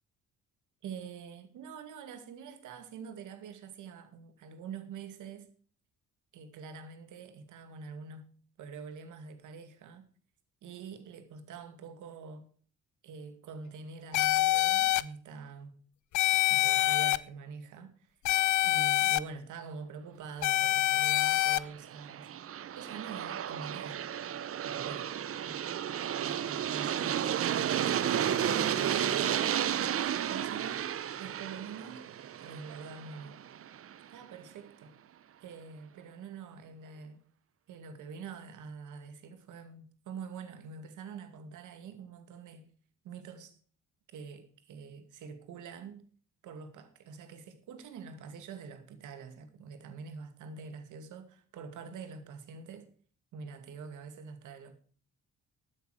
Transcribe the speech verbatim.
Eh, no, no, la señora estaba haciendo terapia ya hacía mm, algunos meses, eh, claramente estaba con algunos problemas de pareja y le costaba un poco eh, contener al marido en esta impulsividad que maneja. Y, y bueno, estaba como preocupada porque se olvidaba cosas. Ella no es como él, pero bueno, eh, ella no es como ella, es femenino, pero en verdad no. Está perfecto. Eh, pero no, no, el, eh, eh, lo que vino a, a decir fue, fue muy bueno y me empezaron a contar ahí un montón de mitos que, que circulan por los, pa- que- o sea, que se escuchan en los pasillos del hospital, o sea, como que también es bastante gracioso por parte de los pacientes. Mira, te digo que a veces hasta de los